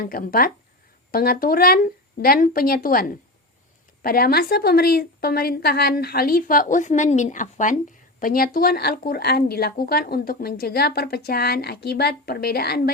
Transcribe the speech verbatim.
Yang keempat, pengaturan dan penyatuan. Pada masa pemerintahan Khalifah Utsman bin Affan, penyatuan Al-Quran dilakukan untuk mencegah perpecahan akibat perbedaan